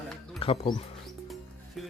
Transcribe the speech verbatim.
ครับผม